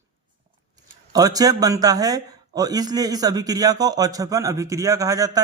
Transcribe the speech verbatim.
अवक्षेप बनता है और इसलिए इस अभिक्रिया को अवक्षेपण अभिक्रिया कहा जाता है।